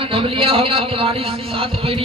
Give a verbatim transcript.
कबलिया होगा तुम्हारी साथ पीढ़ी